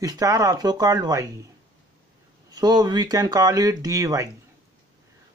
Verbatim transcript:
star also called y. So we can call it dy.